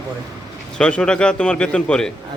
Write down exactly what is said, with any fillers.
ছয়শো টাকা তোমার বেতন পড়ে।